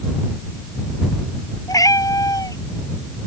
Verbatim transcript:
(no speech)